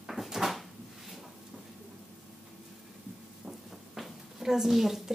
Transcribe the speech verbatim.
Размер